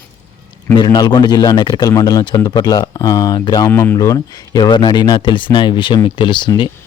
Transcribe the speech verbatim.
మీరు నల్గొండ జిల్లా నకరికల్ మండలం చందుపట్ల గ్రామంలో ఎవరిని అడిగినా తెలిసిన ఈ విషయం మీకు తెలుస్తుంది.